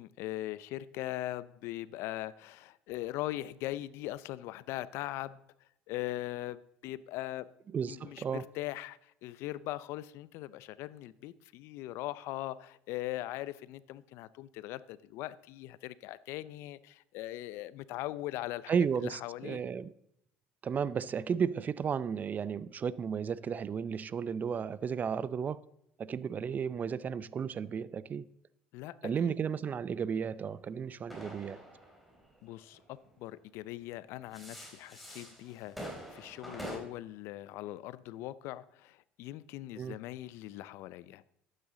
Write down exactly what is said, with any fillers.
آآ شركة بيبقى آآ رايح جاي دي أصلًا لوحدها تعب، آآ بيبقى أنت بالضبط مش آه. مرتاح، غير بقى خالص إن أنت تبقى شغال من البيت في راحة، آآ عارف إن أنت ممكن هتقوم تتغدى دلوقتي، هترجع تاني، آآ متعوّد على الحاجات أيوه اللي بس حواليك. آآ تمام، بس أكيد بيبقى في طبعًا يعني شوية مميزات كده حلوين للشغل اللي هو physical على أرض الواقع، أكيد بيبقى ليه مميزات يعني مش كلّه سلبيات أكيد. لأ كلّمني أكيد. كده مثلًا عن الإيجابيات آه، كلّمني شوية عن الإيجابيات. بُص، أكبر إيجابية أنا عن نفسي حسّيت بيها في الشغل اللي هو ال على الأرض الواقع، يمكن إمم. الزمايل اللي حواليّا.